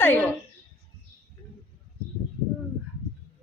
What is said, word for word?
tayo.